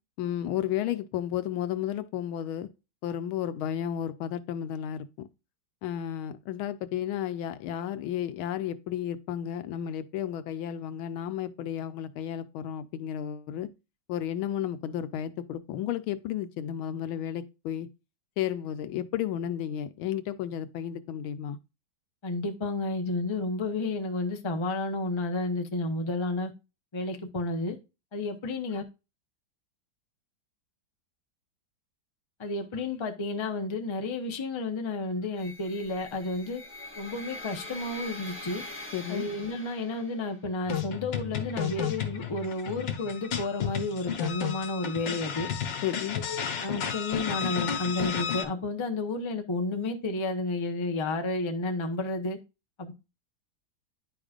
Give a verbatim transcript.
ம். ஒரு வேலைக்கு போம்போது, மொத மொதல்ல போம்போது, ஒரு ரொம்ப ஒரு பயம், ஒரு பதட்டம் இதெல்லாம் இருக்கும். அ ரெண்டாவது பார்த்தீங்கன்னா, யா யார் எ யார் எப்படி இருப்பாங்க? நம்மள எப்படி அவங்க கையாளுவாங்க? நாம எப்படி அவங்கள கையாள போறோம்? அப்படிங்கிற ஒரு ஒரு எண்ணமும் நமக்கு வந்து ஒரு பயத்த குடுக்கும். உங்களுக்கு எப்படி இருந்துச்சு இந்த மொத மொதல்ல வேலைக்கு போய் சேரும்போது? எப்படி உணர்ந்தீங்க? என்கிட்ட கொஞ்சம் அத பகிர்ந்துக்க முடியுமா? கண்டிப்பாங்க. இது வந்து ரொம்பவே எனக்கு வந்து சவாலான ஒண்ணா தான் இருந்துச்சு. நான் முதலான வேலைக்கு போனது. அது எப்படி நீங்க அது எப்படின்னு பார்த்தீங்கன்னா வந்து, நெறைய விஷயங்கள் வந்து நான் வந்து எனக்கு தெரியல. அது வந்து ரொம்பவுமே கஷ்டமாவும் இருந்துச்சு. சரி, அது என்னன்னா, ஏன்னா வந்து நான் இப்ப நான் சொந்த ஊர்லேருந்து நான் வேறு ஊ- ஒரு ஊருக்கு வந்து போற மாரி ஒரு தருணமான ஒரு வேலை அது. சரி, ஆ சென்னை மாநகரம் அந்த ஊருக்கு. அப்போ வந்து அந்த ஊர்ல எனக்கு ஒண்ணுமே தெரியாதுங்க. எது யார என்ன நம்புறது?